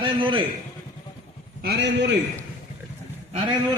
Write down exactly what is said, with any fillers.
Are Lore, Are Lore, Are Lore.